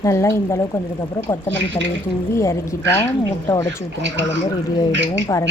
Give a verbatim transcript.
நல்லா இந்த அளவுக்கு வந்ததுக்கப்புறம் கொத்தமல்லி தழையை தூவி இறக்கிட்டா முட்டை உடச்சி ஊற்றின குழம்பு ரெடி ஆகிடும் பாருங்கள்.